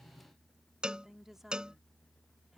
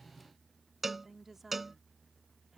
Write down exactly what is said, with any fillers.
Desire.